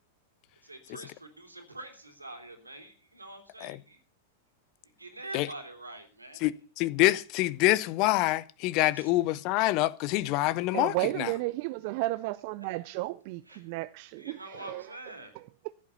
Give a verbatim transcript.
It's, Prince producing princes out here, man. You know what I'm saying? He, he getting everybody right, man. See, see this, see this. Why he got the Uber sign up? Because he driving the and market wait a now. minute, he was ahead of us on that Joby connection. You know what I'm saying?